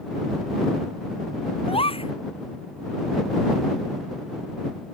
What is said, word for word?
(no speech)